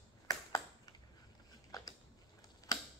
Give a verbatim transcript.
(no speech)